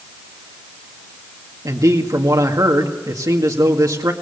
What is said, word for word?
Indeed, from what I heard, it seemed as though this struck